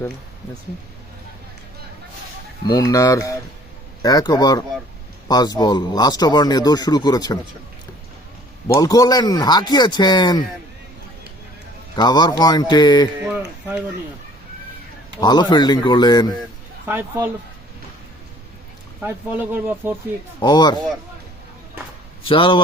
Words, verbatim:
মুন্নার এক ওভার পাঁচ বল, last over নিয়ে দৌড় শুরু করেছেন, বল করলেন, হাঁকিয়েছেন কাভার পয়েন্টে, ভালো ফিল্ডিং করলেন। ওভার চার ওভার